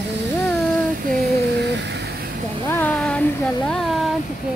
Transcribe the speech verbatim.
Oke, jalan, jalan. Oke.